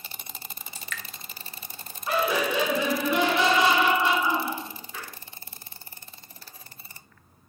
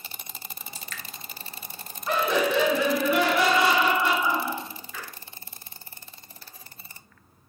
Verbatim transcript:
(no speech)